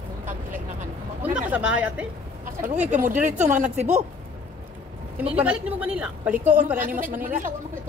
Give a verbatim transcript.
Tagkilag na kanina. Punta ka sa bahay ate? Pero ikaw mo diretso mga nagsibo. Ibalik ni mo Manila. Palikoon para ni mas Manila.